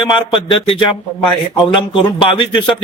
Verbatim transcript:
M R पद्धतीच्या अवलंब करून बावीस दिवसात